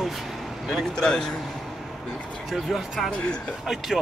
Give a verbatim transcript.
Ele que traz. Você viu a cara dele. Aqui, ó.